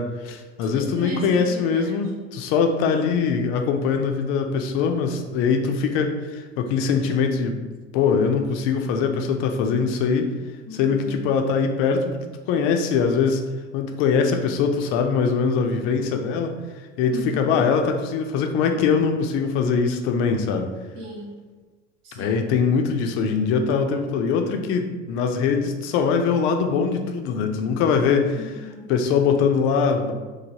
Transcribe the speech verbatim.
Às vezes tu nem conhece mesmo, tu só tá ali acompanhando a vida da pessoa, mas aí tu fica com aquele sentimento de, pô, eu não consigo fazer, a pessoa tá fazendo isso aí, sendo que tipo ela tá aí perto, porque tu conhece, às vezes, quando tu conhece a pessoa, tu sabe mais ou menos a vivência dela, e aí tu fica, bah, ela tá conseguindo fazer, como é que eu não consigo fazer isso também, sabe? Sim, É, tem muito disso hoje em dia, tá o tempo todo. E outra que nas redes tu só vai ver o lado bom de tudo, né? Tu nunca vai ver pessoa botando lá